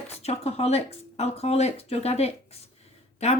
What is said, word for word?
chocoholics, alcoholics, drug addicts,